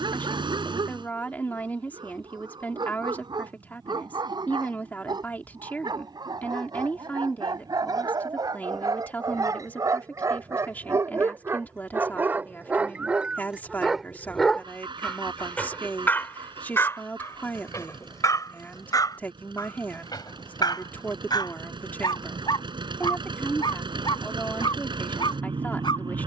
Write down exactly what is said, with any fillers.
With a rod and line in his hand, he would spend hours of perfect happiness, even without a bite to cheer him. And on any fine day that called us to the plain, we would tell him that it was a perfect day for fishing, and ask him to let us off for the afternoon. Satisfying herself that I had come off unscathed, she smiled quietly, and, taking my hand, started toward the door of the chamber. And of the kind happened, although on two occasions I thought the wish